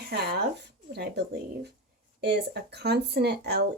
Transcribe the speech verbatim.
have, what I believe, is a consonant L